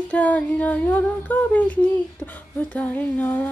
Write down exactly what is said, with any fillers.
Talina, you're the biggest, but Talina.